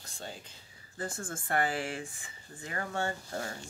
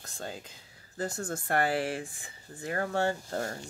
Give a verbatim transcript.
looks like. This is a size zero month or